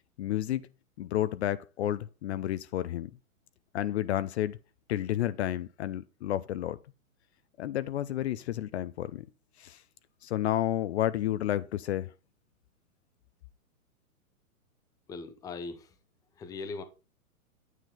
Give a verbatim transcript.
Music brought back old memories for him, and we danced till dinner time and laughed a lot. And that was a very special time for me. So now, what you would like to say? Well, I really want